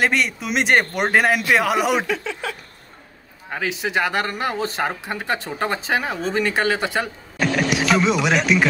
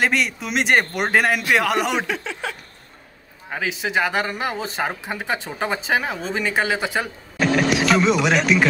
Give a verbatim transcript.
भी तुम्ही जे उनचास पे ऑल आउट। अरे इससे ज्यादा रन ना वो शाहरुख खान का छोटा बच्चा है ना वो भी निकल लेता। चल क्यों भी ओवर एक्टिंग